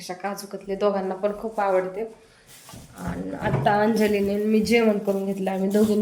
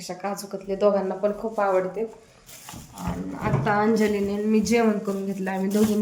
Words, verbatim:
काजू कतली दोघांना पण खूप आवडते. आणि आता अंजलीने मी जेवण करून घेतलं, आम्ही दोघी